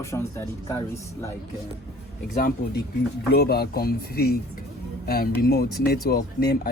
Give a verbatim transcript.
that it carries, like uh, example, the global config um, remote network name